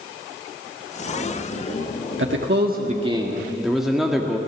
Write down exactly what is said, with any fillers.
At the close of the game, there was another goal